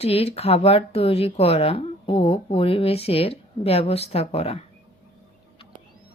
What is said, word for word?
পুষ্টির খাবার তৈরি করা ও পরিবেশের ব্যবস্থা করা।